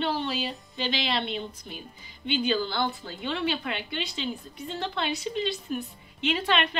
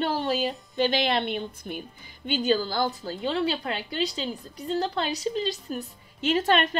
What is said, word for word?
olmayı ve beğenmeyi unutmayın. Videonun altına yorum yaparak görüşlerinizi bizimle paylaşabilirsiniz. Yeni tarifler